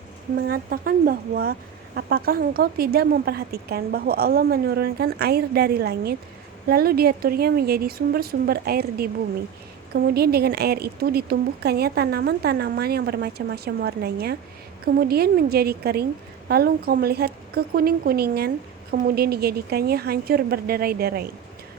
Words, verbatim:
mengatakan bahwa apakah engkau tidak memperhatikan bahwa Allah menurunkan air dari langit, lalu diaturnya menjadi sumber-sumber air di bumi. Kemudian dengan air itu ditumbuhkannya tanaman-tanaman yang bermacam-macam warnanya, kemudian menjadi kering, lalu engkau melihat kekuning-kuningan, kemudian dijadikannya hancur berderai-derai.